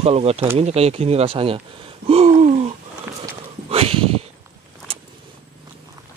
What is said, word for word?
Kalau nggak ada anginnya kayak gini rasanya.